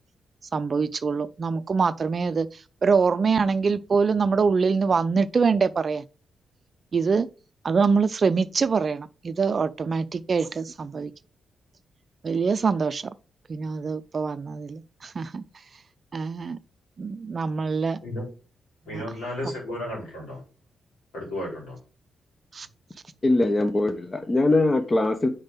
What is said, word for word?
സംഭവിച്ചുകൊള്ളും. നമുക്ക് മാത്രമേ അത് ഒരു ഓർമ്മയാണെങ്കിൽ പോലും നമ്മുടെ ഉള്ളിൽ നിന്ന് വന്നിട്ട് വേണ്ടേ പറയാൻ. ഇത് അത് നമ്മൾ ശ്രമിച്ച് പറയണം. ഇത് ഓട്ടോമാറ്റിക്കായിട്ട് സംഭവിക്കും. വലിയ സന്തോഷം വിനോദ് ഇപ്പൊ വന്നതിൽ. നമ്മളില് ഇല്ല, ഞാൻ പോയിട്ടില്ല. ഞാൻ ആ ക്ലാസ്സിൽ